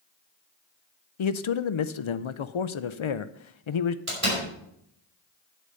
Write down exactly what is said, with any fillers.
He had stood in the midst of them like a horse at a fair, and he was